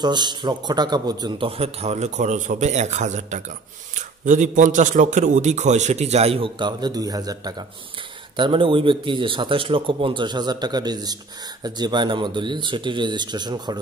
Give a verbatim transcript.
পঞ্চাশ লক্ষ টাকা পর্যন্ত হয় তাহলে খরচ হবে এক হাজার টাকা। যদি পঞ্চাশ লক্ষের অধিক হয় সেটি যাই হোক তাহলে দুই হাজার টাকা। তার মানে ওই ব্যক্তি যে সাতাশ লক্ষ পঞ্চাশ হাজার টাকা রেজিস্ট যে বায়নামা দলিল সেটি রেজিস্ট্রেশন খরচ